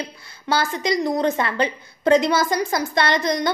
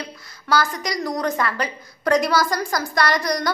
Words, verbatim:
മാസത്തിൽ നൂറ് സാമ്പിൾ. പ്രതിമാസം സംസ്ഥാനത്ത് നിന്ന്